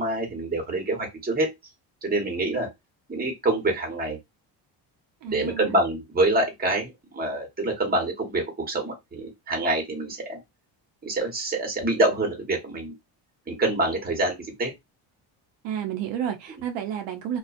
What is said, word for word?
mai thì mình đều phải lên kế hoạch từ trước hết. Cho nên mình nghĩ là những cái công việc hàng ngày để mà cân Ừm. bằng với lại cái mà tức là cân bằng giữa công việc và cuộc sống á, thì hàng ngày thì mình sẽ mình sẽ sẽ sẽ bị động hơn ở cái việc mà mình mình cân bằng cái thời gian cái dịp Tết. À, mình hiểu rồi. A, vậy là bạn cũng là